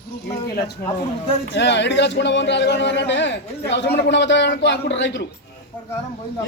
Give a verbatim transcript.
ఎడికి లక్ష్మణ అనుకుంటారు రైతులు.